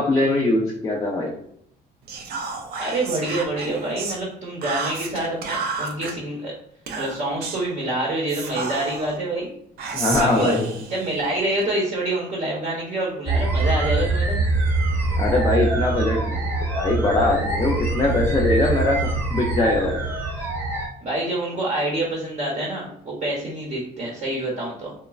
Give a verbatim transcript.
Player में use किया था भाई। अरे बढ़िया बढ़िया भाई, मतलब तुम गाने के साथ अपने उनके सिंग सॉन्ग्स को भी मिला रहे हो, ये तो मजेदार ही बात है भाई। हाँ भाई। जब मिला ही रहे हो तो इससे बढ़िया उनको लाइव गाने के लिए और बुला रहे हो, मजा आ जाएगा तुम्हें तो। अरे भाई इतना बजट भाई बड़ा आदमी हूँ, कितने पैसे देगा, मेरा सब बिक जाएगा भाई। भाई जब उनको आइडिया पसंद आता है ना, वो पैसे नहीं देखते हैं, सही बताऊं तो।